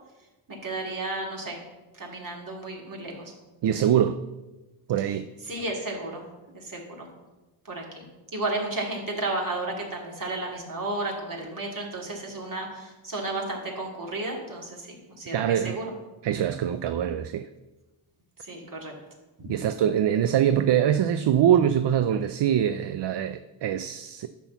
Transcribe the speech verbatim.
me quedaría, no sé, caminando muy, muy lejos. Y es seguro, por ahí. Sí, es seguro, es seguro por aquí. Igual hay mucha gente trabajadora que también sale a la misma hora a coger el metro, entonces es una zona bastante concurrida, entonces sí, considero que Claro, es seguro. hay ciudades que nunca duermen, sí. Sí, correcto. Y estás tú en, en esa vía, porque a veces hay suburbios y cosas donde sí, eh, la- eh, es